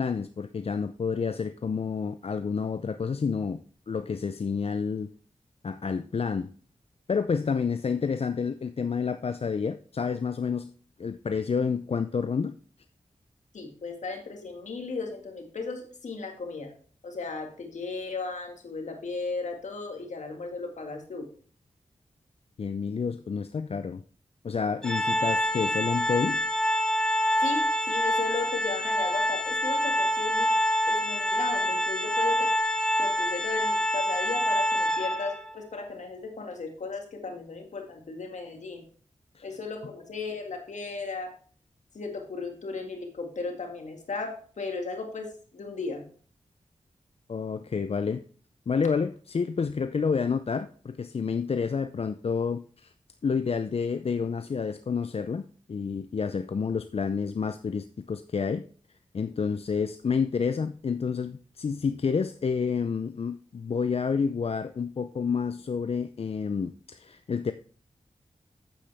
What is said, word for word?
planes, porque ya no podría ser como alguna otra cosa, sino lo que se ciñe al, a- al plan. Pero pues también está interesante el, el tema de la pasadía. ¿Sabes más o menos el precio en cuánto ronda? Sí, puede estar entre cien mil y doscientos mil pesos sin la comida. O sea, te llevan, subes la piedra, todo, y ya el almuerzo lo pagas tú. cien mil y dos, pues no está caro. O sea, ¿y visitas que solo un pueblo? Sí, sí, eso lo te llevan allá a Guatapé. Es que Guatapé sí es muy, es, no es grande, entonces yo por eso te propuse lo del pasadía para que no pierdas, pues para que no dejes de conocer cosas que también son importantes de Medellín. Eso lo conocer, la piedra, si se te ocurre un tour en helicóptero también está, pero es algo pues de un día. Ok, vale. Vale, vale. Sí, pues creo que lo voy a anotar porque sí me interesa de pronto lo ideal de, de ir a una ciudad es conocerla y, y hacer como los planes más turísticos que hay. Entonces, me interesa. Entonces, si, si quieres, em, voy a averiguar un poco más sobre em, el tema